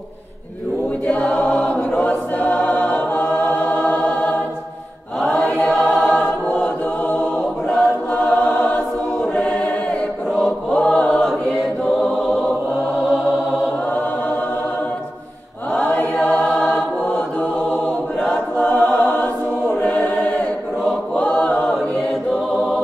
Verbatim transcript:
Людям роздавать, а я буду брат Лазуре проповідовать, а я буду брат Лазуре